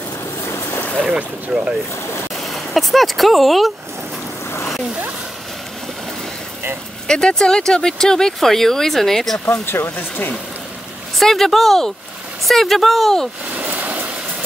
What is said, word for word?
He wants to try. It's not cool. It, that's a little bit too big for you, isn't it? He's going to puncture it with his teeth. Save the ball! Save the ball!